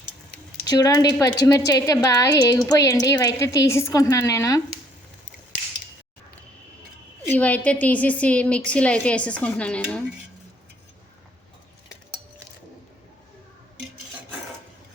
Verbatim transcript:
చూడండి పచ్చిమిర్చి అయితే బాగా ఏగిపోయండి. ఇవైతే తీసేసుకుంటున్నాను నేను. ఇవైతే తీసేసి మిక్సీలో అయితే వేసేసుకుంటున్నాను నేను.